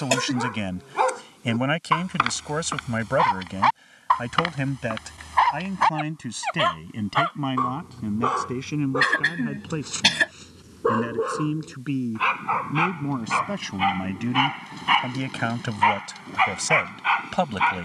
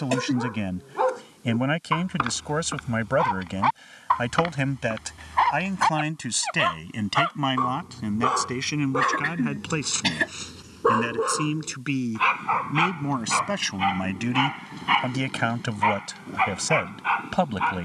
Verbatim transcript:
solutions again. And when I came to discourse with my brother again, I told him that I inclined to stay and take my lot in that station in which God had placed me, and that it seemed to be made more especially my duty on the account of what I have said publicly.